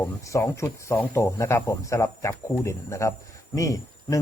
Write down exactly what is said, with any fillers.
ผมสองชุดสองตัวนะครับผมสำหรับจับคู่เด่นนะครับมี